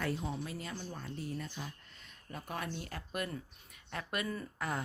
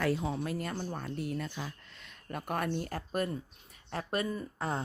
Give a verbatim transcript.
ไต่หอมไม้เนี้ยมันหวานดีนะคะแล้วก็อันนี้แอปเปิ้ลแอปเปิ้ลอ่า